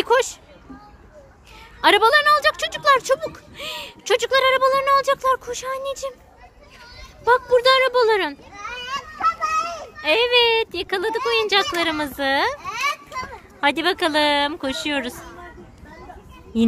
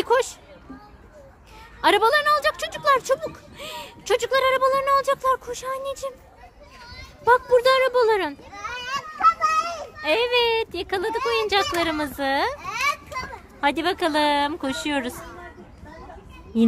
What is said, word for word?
Koş. Arabalarını alacak çocuklar, çabuk. Çocuklar arabalarını alacaklar. Koş anneciğim. Bak burada arabaların. Evet, yakaladık oyuncaklarımızı. Hadi bakalım, koşuyoruz.